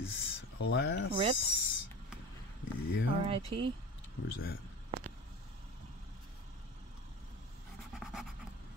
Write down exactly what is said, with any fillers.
Alas. Rip. Yeah. R I P. Where's that?